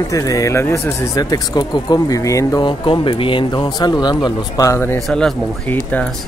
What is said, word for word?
De la diócesis de Texcoco conviviendo, conviviendo, saludando a los padres, a las monjitas.